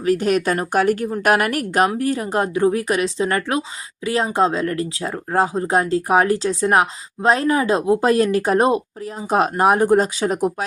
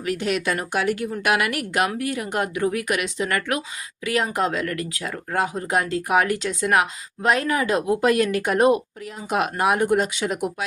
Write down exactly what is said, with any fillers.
విధేయతను కలిగి ఉంటానని గంభీరంగా ధృవీకరిస్తున్నట్లు ప్రియాంక వెల్లడించారు. రాహుల్ గాంధీ ఖాళీ చేసిన వైనాడ్ ఉప ఎన్నికలో ప్రియాంక నాలుగు లక్షలకు